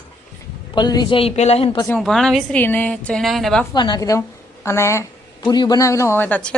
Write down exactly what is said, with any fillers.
પલળી જાય પહેલાં હે ને પછી હું ભાણા વિસરી ને ચણા એને બાફવા નાખી દઉં અને પૂરીઓ બનાવી લઉં. હવે ત્યાં